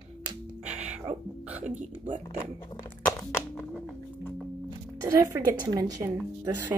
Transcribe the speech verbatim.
How could you let them? Did I forget to mention the family?